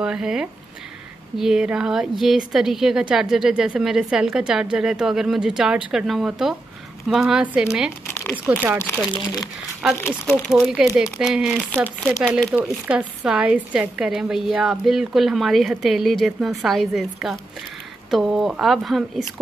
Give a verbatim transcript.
है। ये रहा, ये इस तरीके का चार्जर है, जैसे मेरे सेल का चार्जर है, तो अगर मुझे चार्ज करना हुआ तो वहाँ से मैं इसको चार्ज कर लूँगी। अब इसको खोल के देखते हैं। सबसे पहले तो इसका साइज़ चेक करें भैया, बिल्कुल हमारी हथेली जितना साइज़ है इसका। तो अब हम इसको